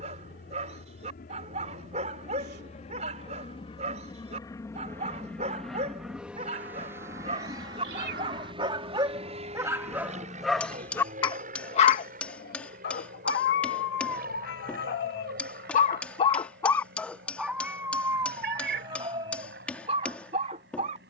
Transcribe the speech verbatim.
(no speech)